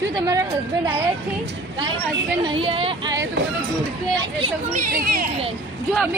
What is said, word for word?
શું તમારા હસબન્ડ આયા છે? હસબન્ડ નહીં આયા, આયા તો બધા જોડશે. જો અમે